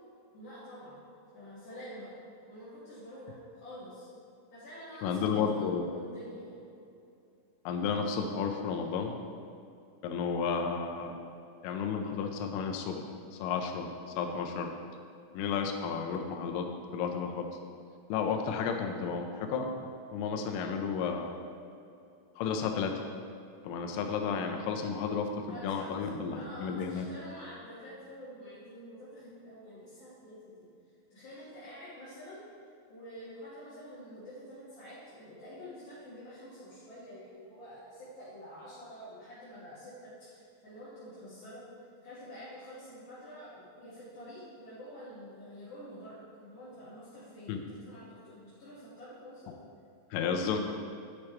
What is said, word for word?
إحنا عندنا برضه عندنا نفس الحوار في رمضان، كانوا يعملوا لنا محاضرات الساعة تمانية الصبح، الساعة عشرة، الساعة اتناشر. مين اللي هيصحى يروح محاضرات في الوقت ده خالص؟ لا، وأكتر حاجة كانت بتبقى مضحكة هما مثلا يعملوا آه، محاضرة الساعة تلاتة. طب أنا الساعة تلاتة يعني أخلص المحاضرة وأفطر في الجامعة طيب، ولا هعمل إيه هناك؟ مم. هيأذن.